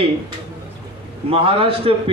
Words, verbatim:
Maharashtra